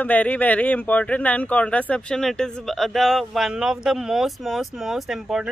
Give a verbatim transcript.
Very very important, and contraception, it is the one of the most most most important